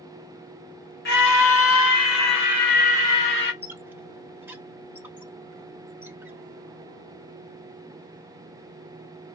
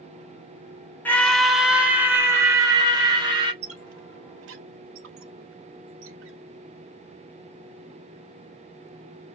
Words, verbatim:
(no speech)